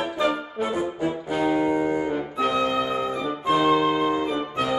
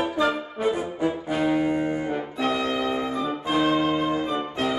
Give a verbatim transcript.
(no speech)